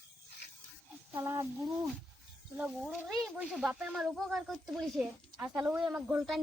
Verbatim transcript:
শালা গুরু শালা গুরু রে বলছে বাপে আমার উপকার করতে বলেছে আর শালা ওই আমার গোলটা